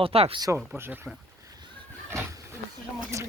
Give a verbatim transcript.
Отак, все, боже, як ми.